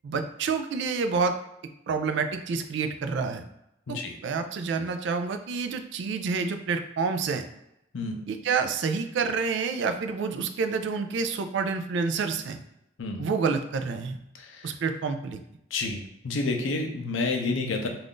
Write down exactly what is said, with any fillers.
बच्चों के लिए ये बहुत एक प्रॉब्लमैटिक चीज़ क्रिएट कर रहा है। तो जी। मैं आपसे जानना चाहूँगा कि ये जो चीज़ है, जो प्लेटफ़ॉर्म्स हैं, हुँ, ये क्या सही कर रहे हैं या फिर वो जो उसके अंदर जो उनके सो कॉल्ड इन्फ्लुएंसर्स हैं, हुँ। वो गलत कर रहे हैं, उस प्लेटफ़ॉर्म को लेके? जी। जी, देखिए मैं ये नहीं कहता